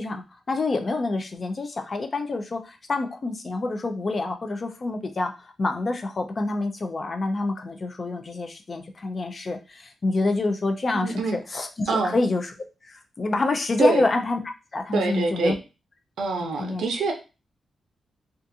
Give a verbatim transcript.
上，那就也没有那个时间。其实小孩一般就是说是他们空闲，或者说无聊，或者说父母比较忙的时候，不跟他们一起玩，那他们可能就是说用这些时间去看电视。你觉得就是说这样是不是也可以，就是说你把他们时间就是安排满了，他们是不是就没有看电视？嗯，的确。